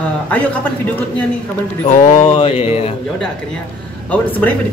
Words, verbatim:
uh, ayo kapan video klipnya nih, kapan video klipnya? Oh iya. Gitu. Ya udah akhirnya, oh sebenarnya video